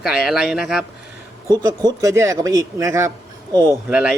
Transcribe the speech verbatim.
ไก่อะไรนะครับคุดก็คุดก็แย่ก็ไปอีกนะครับโอ้หลาย